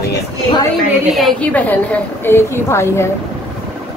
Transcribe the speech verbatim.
भाई मेरी एक ही बहन है, एक ही भाई है।